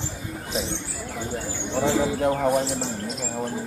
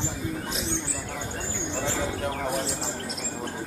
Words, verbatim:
Orang dari jauh awalnya